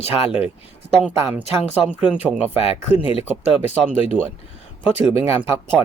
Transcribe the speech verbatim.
ชาติเลยต้องตามช่างซ่อมเครื่องชงกาแฟขึ้นเฮลิคอปเตอร์ไปซ่อมโดยด่วนเพราะถือเป็นงานพักผ่อน